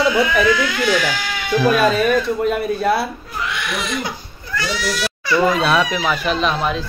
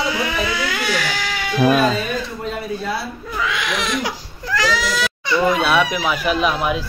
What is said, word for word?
बहुत elevate feel होता है। चुप हो जा रे, चुप हो जा मेरी जान। तो यहाँ पे माशाल्लाह हमारे